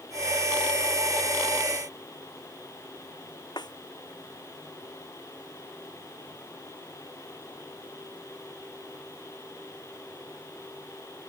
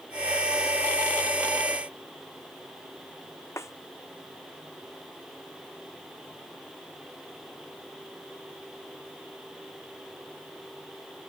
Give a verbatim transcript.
(no speech)